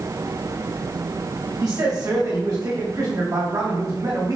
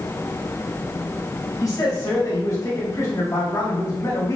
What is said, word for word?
He says, sir, that he was taken prisoner by Robin Hood's men a week